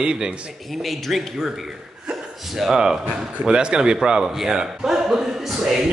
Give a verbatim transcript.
evenings. He may drink your beer. So, oh, well, that's going to be a problem. Yeah. yeah. But look at it this way.